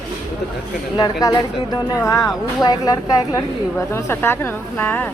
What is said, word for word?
लड़का लड़की दोनों। हाँ, वो एक लड़का एक लड़की हुआ, तो सटा के रखना है।